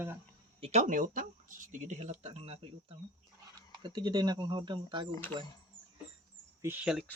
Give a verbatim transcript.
Ikaw ni utang. Sige di halata na ako utang. Kati gid na akong hawda mo tago ko. Official